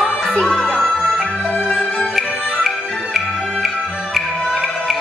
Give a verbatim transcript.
信仰。